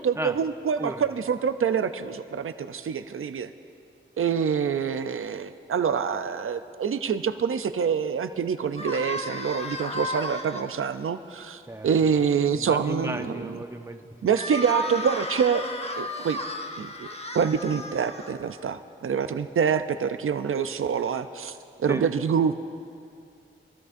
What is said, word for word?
ah, dovunque, ma quello di fronte all'hotel era chiuso, veramente una sfiga incredibile. E allora, e lì c'è il giapponese che anche lì con l'inglese, loro dicono che lo sanno, in realtà non lo sanno. Certo. E, insomma, immagino, mi ha spiegato, guarda, c'è, poi tramite un interprete in realtà, mi è arrivato un interprete perché io non ero solo, eh. era sì. un viaggio di gruppo.